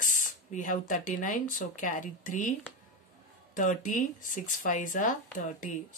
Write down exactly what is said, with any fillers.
x. We have thirty-nine, so carry three. thirty, six fives are thirty.